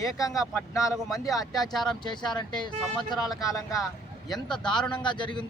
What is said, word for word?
ఏకంగా పద్నాలుగు మంది అత్యాచారం చేశారంటే సంవత్సరాల కాలంగా ఎంత దారుణంగా జరిగిందో